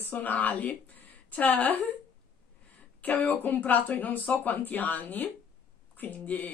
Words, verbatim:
personali, cioè, che avevo comprato in non so quanti anni, quindi